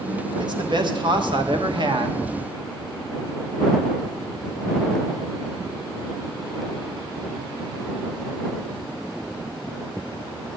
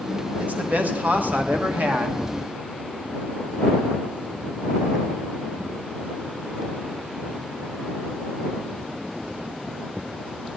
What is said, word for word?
It's the best toss I've ever had.